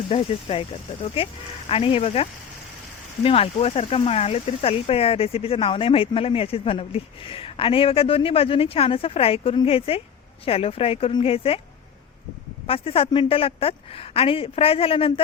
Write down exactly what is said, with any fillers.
सुद्धा असेच फ्राय करतात. ओके. आणि हे बघा, तुम्ही मालपुआसारखं म्हणाले तरी चालेल, पण या रेसिपीचं नाव नाही माहीत मला, मी अशीच बनवली. आणि हे बघा, दोन्ही बाजूने छान असं फ्राय करून घ्यायचं आहे, शॅलो फ्राय करून घ्यायचं आहे. पाच ते सात मिनटं लागतात. आणि फ्राय झाल्यानंतर